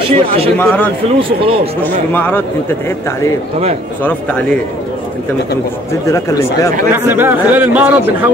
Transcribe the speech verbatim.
خش بمعرض فلوس وخلاص. خش بمعرض انت تعبت عليه تمام، صرفت عليه، انت بتدي ركن للبيع. احنا بقى خلال المعرض بنحاول